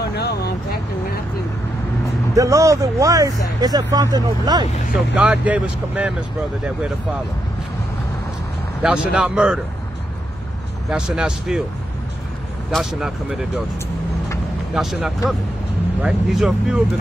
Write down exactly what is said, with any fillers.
Oh no, I'm talking Matthew. The law of the wise is a fountain of life. So God gave us commandments, brother, that we're to follow. Thou shalt not murder. Thou shalt not steal. Thou shalt not commit adultery. Thou shalt not covet. Right? These are a few of the